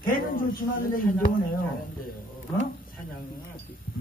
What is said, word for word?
개는 좋지만 근데 인종은 해요. 어? 사냥은